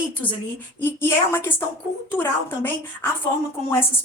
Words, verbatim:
ali, e, e é uma questão cultural também, a forma como essas